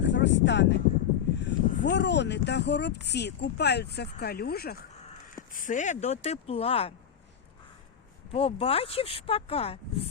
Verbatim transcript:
зростане. Ворони та горобці купаються в калюжах. Це до тепла. Побачив шпака?